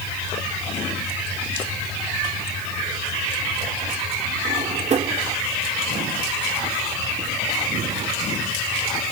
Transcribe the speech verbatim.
(no speech)